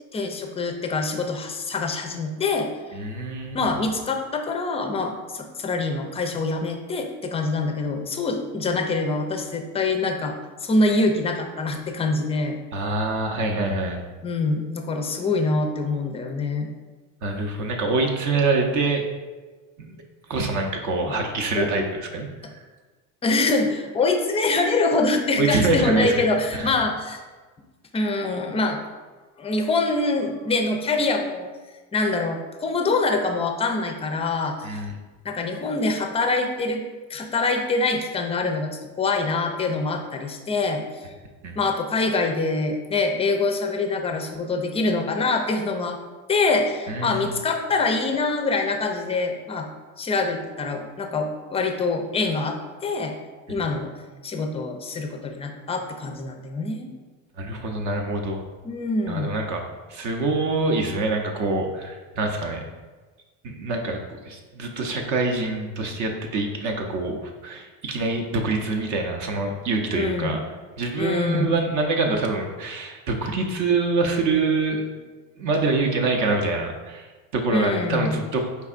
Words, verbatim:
転職ってか仕事を探し始めて、まあ見つかったから、まあササラリーマン会社を辞めてって感じなんだけど、そうじゃなければ私絶対なんかそんな勇気なかったなって感じで、ああ、はいはいはい。うん、だからすごいなって思うんだよね。なるほど。なんか追い詰められてこそなんかこう発揮するタイプですかね。追い詰められるほどっていう感じでもないけど、まあ、うん、まあ、日本でのキャリアも、なんだろう、今後どうなるかもわかんないから、うん、なんか日本で働いてる、働いてない期間があるのがちょっと怖いなっていうのもあったりして、まあ、あと海外でね、英語を喋りながら仕事できるのかなっていうのもあって、うん、まあ、見つかったらいいなぐらいな感じで、まあ、調べてたら、なんか割と縁があって、今の仕事をすることになったって感じなんだよね。なるほど、なるほど。うん。あの、なんか、すごいですね。なんかこう、なんですかね。なんか、ずっと社会人としてやってて、なんかこう、いきなり独立みたいな、その勇気というか、うん、自分はなんだかんだ多分、独立はするまでは勇気ないかなみたいなところが、多分ずっと